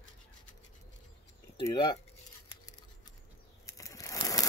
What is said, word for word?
Do that.